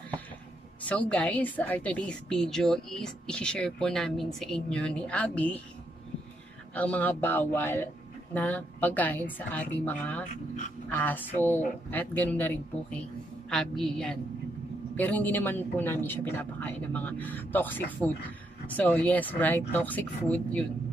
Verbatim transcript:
So guys, our today's video is i-share po namin sa inyo ni Abby ang mga bawal na pagkain sa ating mga aso. At ganun na rin po kay Abby yan. Pero hindi naman po namin siya pinapakain ng mga toxic food. So yes, right, toxic food yun.